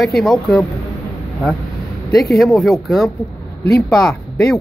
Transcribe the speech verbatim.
vai queimar o campo, tá? Tem que remover o campo, limpar bem o